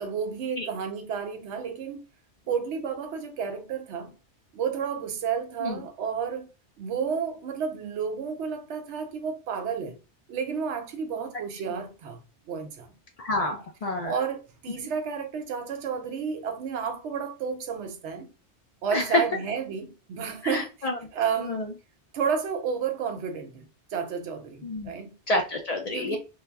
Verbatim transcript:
तो वो भी एक जी। कहानीकार ही था, लेकिन पोटली बाबा का जो कैरेक्टर था, वो थोड़ा गुस्सैल था हुँ। और वो मतलब लोगों को लगता था कि वो पागल है, लेकिन वो एक्चुअली बहुत अच्छा। होशियार था, वो इंसान। हाँ, हाँ। और तीसरा कैरेक्टर चाचा चौधरी अपने आप को बड़ा तोप समझता है और शायद है भी बट हाँ, अम, हाँ। थोड़ा-सा ओवर कॉन्फिडेंट है चाचा चौधरी, हुँ, राइट? चाचा चौधरी। क्योंकि